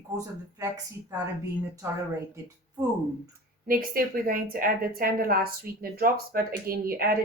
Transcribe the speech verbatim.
because of the flaxseed powder being a tolerated food. Next step, we're going to add the Tantalus sweetener drops, but again, you add it